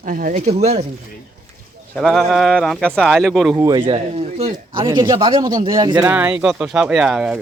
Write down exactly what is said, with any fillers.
হ্যাঁ এটা হুয়া আছেন শালার আমার কাছে আইলে গরু হুয়াই যায় আমি কে যা বাগের মতন দেয়া গেছে না এই গত সব